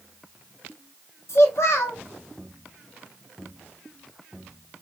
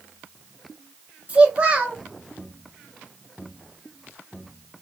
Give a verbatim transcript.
C'est quoi?